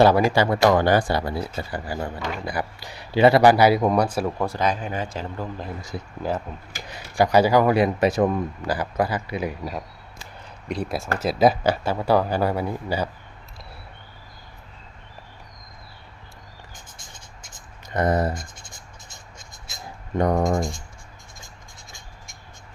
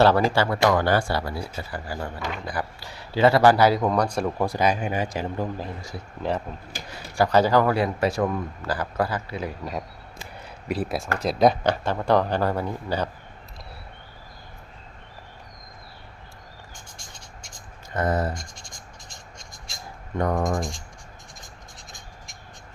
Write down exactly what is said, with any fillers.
สำหรับวันนี้ตามกันต่อนะสำหรับวันนี้จะทางการวันนี้นะครับที่รัฐบาลไทยที่ผมมาสรุปโค้งสุดท้ายให้นะใจร่มๆในมาชินะครับผมสำหรับใครจะเข้าห้องเรียนไปชมนะครับก็ทักได้เลยนะครับ บี ที แปดสองเจ็ดนะอ่ะตามกันต่อฮานอยวันนี้นะครับฮานอย